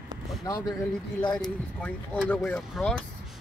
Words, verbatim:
But now the L E D lighting is going all the way across.